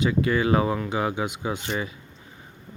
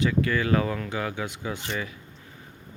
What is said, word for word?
ಚಕ್ಕೆ ಲವಂಗ ಗಸಗಸೆ